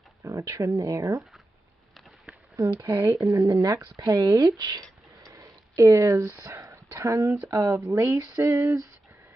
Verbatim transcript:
uh, trim there. Okay, and then the next page is tons of laces,